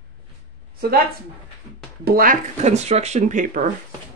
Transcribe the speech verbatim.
So that's black construction paper.